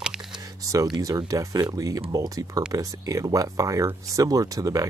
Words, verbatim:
So these are definitely multi-purpose and wet fire, similar to the Mag